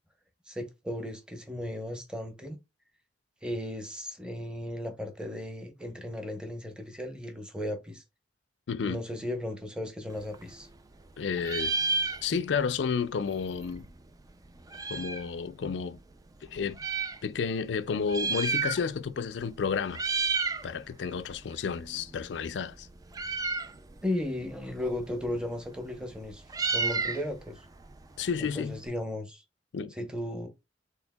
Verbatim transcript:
sectores que se mueve bastante es eh, la parte de entrenar la inteligencia artificial y el uso de A P Is. No Ujú. sé si de pronto sabes qué son las A P Is. Eh, sí, claro, son como, como, como, eh, peque- eh, como modificaciones que tú puedes hacer un programa para que tenga otras funciones personalizadas. Y, y luego tú, tú lo llamas a tu aplicación y es un montón de datos. Sí, sí, sí. Entonces, digamos, Mm. si tú